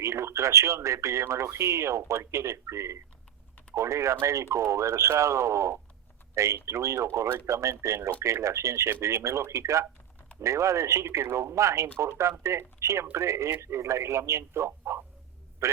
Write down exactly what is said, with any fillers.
ilustración de epidemiología o cualquier este, colega médico versado e instruido correctamente en lo que es la ciencia epidemiológica, le va a decir que lo más importante siempre es el aislamiento